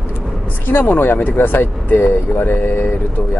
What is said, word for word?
好きなものをやめてくださいって言われるとや